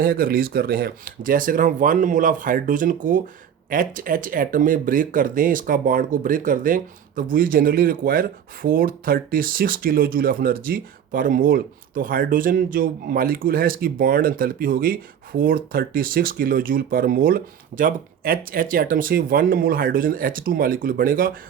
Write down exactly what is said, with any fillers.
अगर रिलीज़ कर रहे हैं। जैसे अगर हम वन मोल ऑफ हाइड्रोजन को एच एच एटम में ब्रेक कर दें, इसका बॉन्ड को ब्रेक कर दें, तो we generally require four thirty six kilo joule of energy पर मोल। तो हाइड्रोजन जो मॉलिक्यूल है इसकी बॉन्ड एंथैल्पी होगी four thirty six kilo joule पर मोल। जब एच एच एटम से one mole hydrogen H two molecule बनेगा